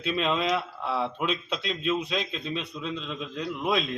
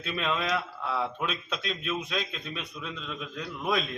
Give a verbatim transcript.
તમે હવે થોડીક તકલીફ જેવું છે કે તમે સુરેન્દ્રનગર જઈને લોહી લઈ